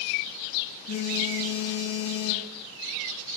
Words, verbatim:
(no speech)